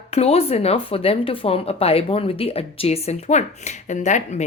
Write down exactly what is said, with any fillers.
close enough for them to form a pi bond with the adjacent one, and that